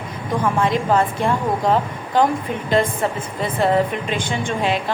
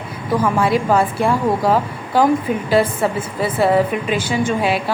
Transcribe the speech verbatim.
तो हमारे पास क्या होगा, कम फिल्टर सब फिल्ट्रेशन जो है